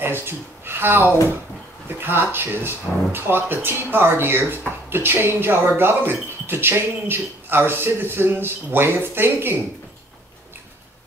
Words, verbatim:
as to how the Kochs taught the Tea Partiers to change our government, to change our citizens' way of thinking.